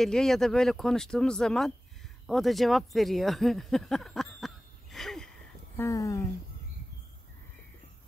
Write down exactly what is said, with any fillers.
geliyor ya da böyle konuştuğumuz zaman o da cevap veriyor.